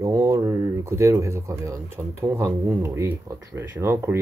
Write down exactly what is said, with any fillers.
영어를 그대로 해석하면 전통 한국 놀이, A traditional Korean